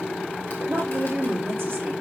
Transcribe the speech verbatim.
But not really remove necessary.